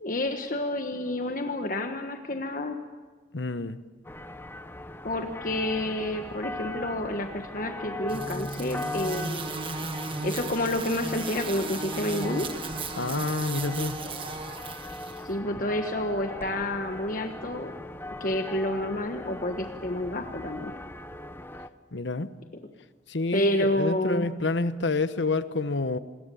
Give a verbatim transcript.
Eso y un hemograma más que nada, Mm, porque, por ejemplo, en las personas que tienen cáncer, eh, eso es como lo que más se altera, como tu sistema inmune. ah, mira tú. Si pues, todo eso está muy alto, que es lo normal, o puede que esté muy bajo también. Mira. Sí, Pero, dentro de mis planes está eso, igual como